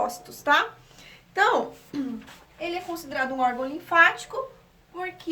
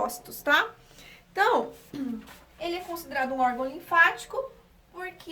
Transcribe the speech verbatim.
tá? Então, ele é considerado um órgão linfático porque